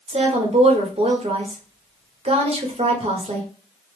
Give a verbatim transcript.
Serve on a border of boiled rice. Garnish with fried parsley.